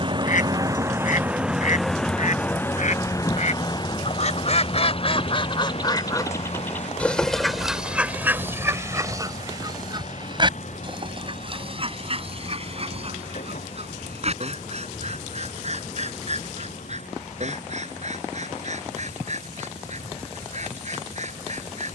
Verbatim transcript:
(no speech)